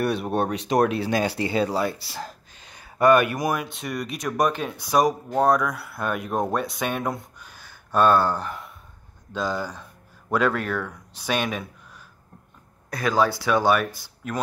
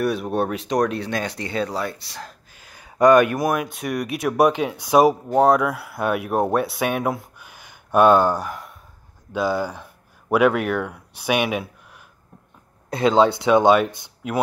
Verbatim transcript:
is we're going to restore these nasty headlights. Uh, you want to get your bucket, soap, water. Uh, you go wet sand them. Uh, the whatever you're sanding, headlights, tail lights. You want